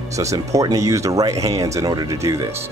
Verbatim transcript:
So it's important to use the right hands in order to do this.